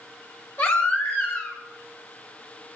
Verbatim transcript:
(no speech)